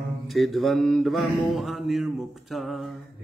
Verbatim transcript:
Tidvandva moha nirmukta